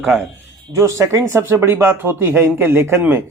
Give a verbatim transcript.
है। जो सेकंड सबसे बड़ी बात होती है इनके लेखन में